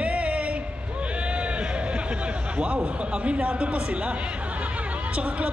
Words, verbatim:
Hey! Wow, aminado pa sila. Tsaka